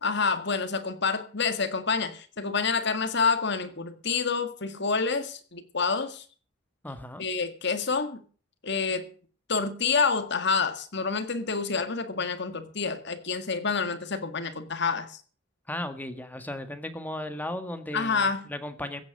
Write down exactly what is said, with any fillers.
Ajá, bueno, se compar- ve, se acompaña. Se acompaña la carne asada con el encurtido, frijoles licuados, Ajá. eh, queso, eh, tortilla o tajadas. Normalmente en Tegucigalpa se acompaña con tortillas. Aquí en Ceiba normalmente se acompaña con tajadas. Ah, ok, ya. O sea, depende como del lado donde Ajá. le acompañe.